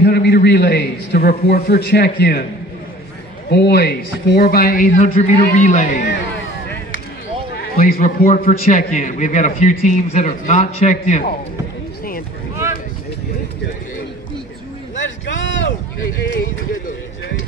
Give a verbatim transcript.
eight hundred meter relays to report for check-in. Boys, four by eight hundred meter relay. Please report for check-in. We've got a few teams that have not checked in. Let's go!